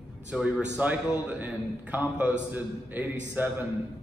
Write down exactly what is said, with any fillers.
So we recycled and composted eighty-seven